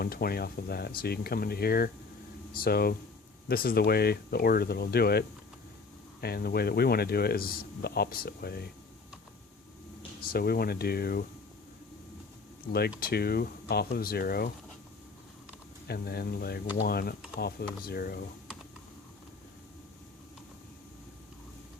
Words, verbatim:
one twenty off of that. So you can come into here. So this is the way, the order that it'll do it. And the way that we want to do it is the opposite way. So we want to do leg two off of zero, and then leg one off of zero.